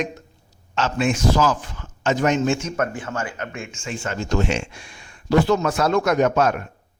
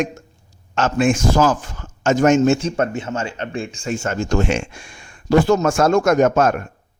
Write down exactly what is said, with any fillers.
आपने सौंफ, अजवाइन, मेथी पर भी हमारे अपडेट सही साबित हुए हैं। दोस्तों, मसालों का व्यापार